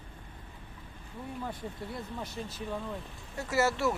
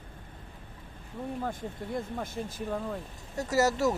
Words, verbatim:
Nu e mașini, tu vezi mașini și la noi. E că le aduc,